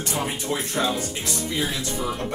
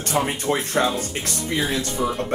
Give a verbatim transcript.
Tommy Toy Travels experience for about